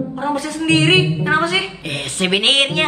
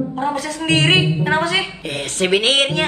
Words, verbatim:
Orang bersih sendiri, kenapa sih? Eh, sebenarnya